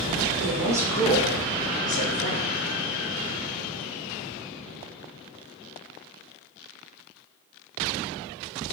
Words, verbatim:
It was cruel, said Frank.